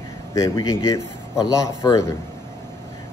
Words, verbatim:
then we can get a lot further.